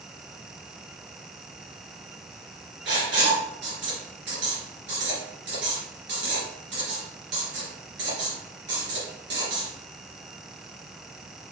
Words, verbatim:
(no speech)